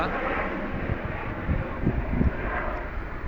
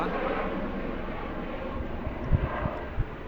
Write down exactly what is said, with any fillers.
Lan.